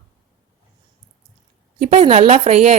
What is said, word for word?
இப்போ இது நல்லா ஃப்ரை